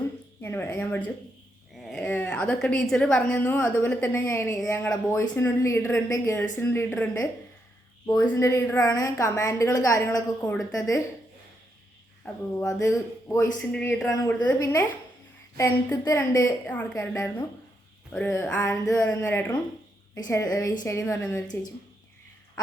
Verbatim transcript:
ഞാൻ ഞാൻ പഠിച്ചു. അതൊക്കെ ടീച്ചർ പറഞ്ഞു തന്നു. അതുപോലെ തന്നെ ഞാൻ ഞങ്ങളുടെ ബോയ്സിനൊരു ലീഡറുണ്ട്, ഗേൾസിനും ലീഡറുണ്ട്. ബോയ്സിൻ്റെ ലീഡറാണ് കമാൻഡുകൾ കാര്യങ്ങളൊക്കെ കൊടുത്തത്. അപ്പോൾ അത് ബോയ്സിൻ്റെ ലീഡറാണ് കൊടുത്തത്. പിന്നെ ടെൻത്തത്തെ രണ്ട് ആൾക്കാരുണ്ടായിരുന്നു. ഒരു ആനന്ദ് പറയുന്ന ഒരേട്ടനും വൈശാലി എന്ന് പറയുന്ന ഒരു ചേച്ചി.